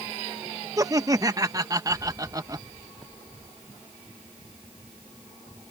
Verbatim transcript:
(no speech)